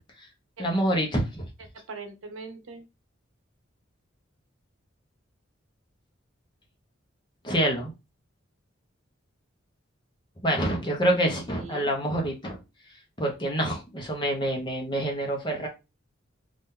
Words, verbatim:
Hablamos ahorita. Aparentemente. Cielo. Bueno, yo creo que sí, hablamos ahorita. Porque no, eso me, me, me, me generó ferra.